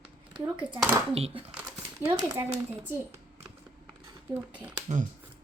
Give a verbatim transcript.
이렇게 자르. 이... 이렇게 자르면 되지. 이렇게. 응.